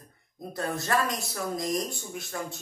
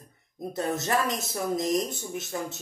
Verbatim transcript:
Então, eu já mencionei substantivo